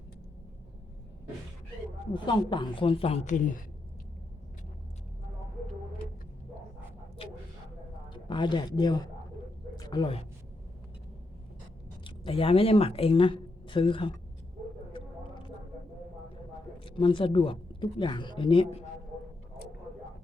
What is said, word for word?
ต้องต่างคนต่างกินปลาแดดเดียวอร่อยแต่ยายไม่ได้หมักเองนะซื้อเขามันสะดวกทุกอย่างเดี๋ยวนี้